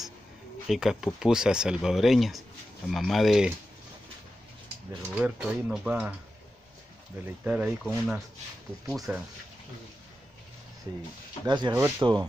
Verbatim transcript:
ricas pupusas salvadoreñas. La mamá de, de Roberto ahí nos va a deleitar ahí con unas pupusas. Sí. Gracias, Roberto.